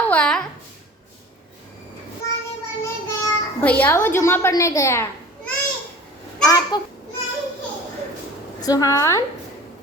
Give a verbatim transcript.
हुआ? भैया वो जुमा पढ़ने गया। नहीं, आपको नहीं। सुहान